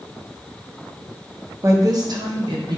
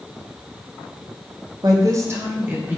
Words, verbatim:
By this time it